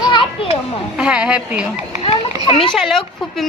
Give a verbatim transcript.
হ্যাঁ হ্যাপিও মিশালো ফুপি